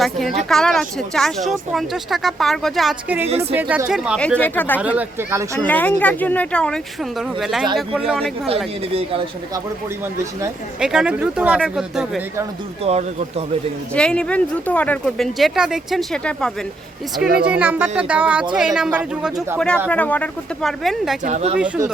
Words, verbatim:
দেখেন যে কালার আছে চারশো পঞ্চাশ টাকা পার গজে আজকের এগুলো পেয়ে যাচ্ছেন। এই যে এটা দেখেন লেহেঙ্গার জন্য এটা অনেক সুন্দর হবে, লেহেঙ্গা করলে অনেক ভালো লাগবে। এই কালেকশনে কাপড়ের পরিমাণ বেশি নাই, এই কারণে দ্রুত অর্ডার করতে হবে, এই কারণে দ্রুত অর্ডার করতে হবে। এটা কিন্তু যেই নেবেন দ্রুত অর্ডার করবেন, যেটা দেখছেন সেটা পাবেন। স্ক্রিনে যে নাম্বারটা দেওয়া আছে এই নম্বরে যোগাযোগ করে আপনারা অর্ডার করতে পারবেন। দেখেন খুবই সুন্দর।